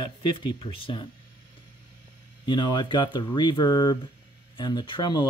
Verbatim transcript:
at fifty percent. You know, I've got the reverb and the tremolo